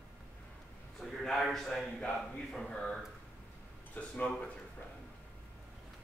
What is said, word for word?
So you're now you're saying you got weed from her to smoke with your friend.